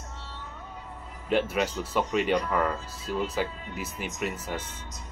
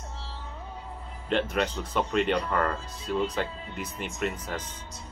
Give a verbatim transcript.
That dress looks so pretty on her. She looks like Disney princess.